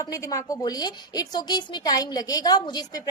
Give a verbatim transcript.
अपने दिमाग को बोलिए इट्स ओके, इसमें टाइम लगेगा, मुझे इस पे